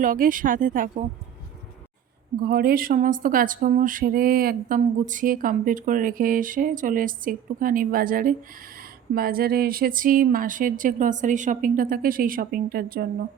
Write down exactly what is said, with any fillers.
ব্লগের সাথে থাকো। ঘরের সমস্ত কাজকর্ম সেরে একদম গুছিয়ে কমপ্লিট করে রেখে এসে চলে এসেছি একটুখানি বাজারে। বাজারে এসেছি মাসের যে গ্রসারি শপিংটা থাকে সেই শপিংটার জন্য।